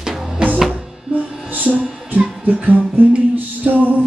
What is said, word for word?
myself to the company store.